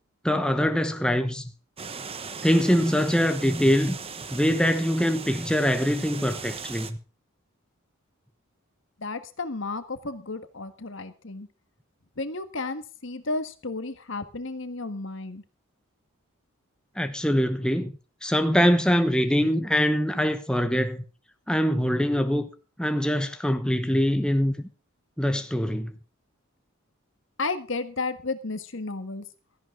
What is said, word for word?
The other describes things in such a detailed way that you can picture everything perfectly. That's the mark of a good author, I think. When you can see the story happening in your mind. Absolutely. Sometimes I'm reading and I forget I'm holding a book. I'm just completely in the story. I get that with mystery novels.